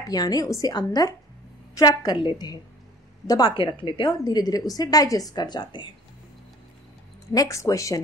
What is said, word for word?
यानी उसे अंदर ट्रैप कर लेते हैं, दबा के रख लेते हैं और धीरे धीरे उसे डाइजेस्ट कर जाते हैं। Next question,